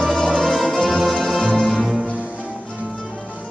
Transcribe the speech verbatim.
(no speech)